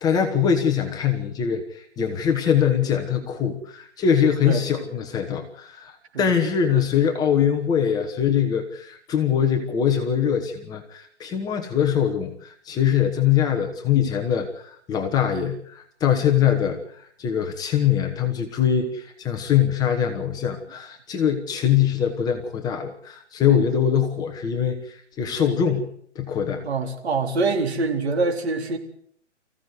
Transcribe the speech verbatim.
大家不会去想看你这个影视片段，你剪得特酷，这个是一个很小众的赛道。但是呢，随着奥运会啊，随着这个中国这国球的热情啊，乒乓球的受众其实是在增加的。从以前的老大爷到现在的这个青年，他们去追像孙颖莎这样的偶像，这个群体是在不断扩大的。所以我觉得我的火是因为这个受众的扩大。哦哦，所以你是你觉得是是